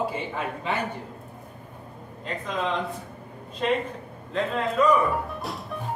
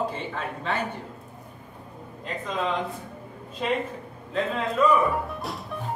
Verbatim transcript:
Okay, I remind you. Excellent. Shake, let me know.